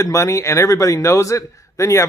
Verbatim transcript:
money and everybody knows it, then you have